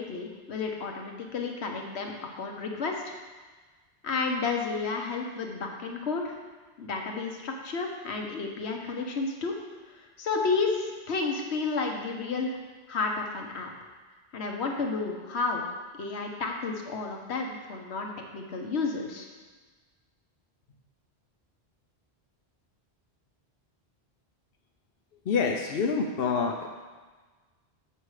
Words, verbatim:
will it automatically connect them upon request? And does A I help with backend code, database structure, and A P I connections too? So these things feel like the real heart of an app. And I want to know how A I tackles all of them for non technical users. Yes, you know, uh,